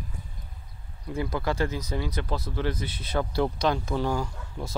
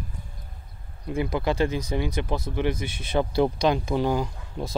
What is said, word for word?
Din păcate, din semințe poate să dureze și șapte opt ani până o să